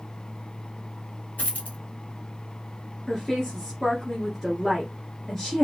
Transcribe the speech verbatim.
Her face was sparkling with delight, and she